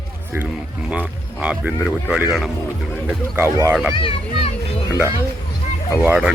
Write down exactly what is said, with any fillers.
cinema ആഭ്യന്തര കുറ്റവാളി കാണാൻ പോകുന്നത് ഇതിൻ്റെ കവാടം കണ്ട കവാടം